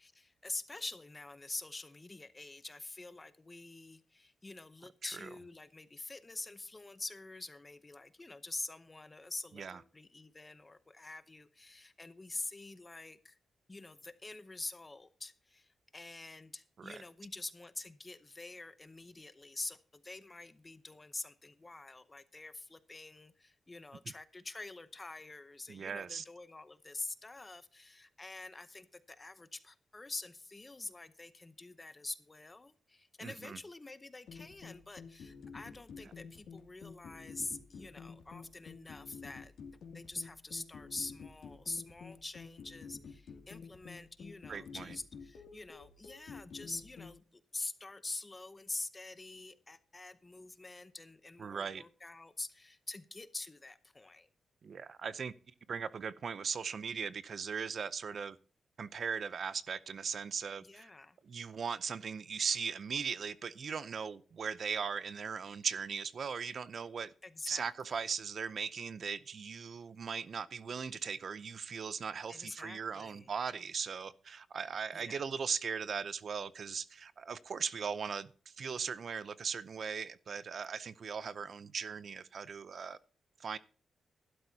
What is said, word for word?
Especially now in this social media age, I feel like we, you know, look True. to like maybe fitness influencers or maybe like, you know, just someone, a Yeah. celebrity even or what have you. And we see like, you know, the end result and you know we Correct. just want to get there immediately, so they might be doing something wild like they're flipping, you know, tractor trailer tires, and you know they're Yes. doing all of this stuff. And I think that the average p- person feels like they can do that as well, and Mhm. eventually maybe they can, but I don't think that people realize, you know, often enough that they just have to start small, small changes, implement, you know, Great point. just, you know, yeah, just, you know, start slow and steady, a- add movement and, and more Right. workouts to get to that point. Yeah, I think you bring up a good point with social media because there is that sort of comparative aspect in a sense of Yeah. you want something that you see immediately, but you don't know where they are in their own journey as well, or you don't know what Exactly. sacrifices they're making that you might not be willing to take or you feel is not healthy for your own Exactly. body. So I, I, I get a little Yes. scared of that as well because, of course, we all want to feel a certain way or look a certain way, but uh, I think we all have our own journey of how to uh, find